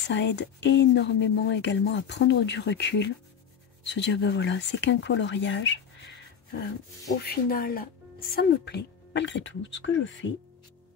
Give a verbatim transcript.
Ça aide énormément également à prendre du recul, se dire ben voilà, c'est qu'un coloriage. Euh, au final, ça me plaît malgré tout ce que je fais.